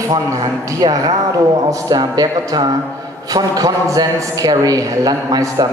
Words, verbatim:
Von Diarado aus der Berta, von Konsens Carey, Landmeister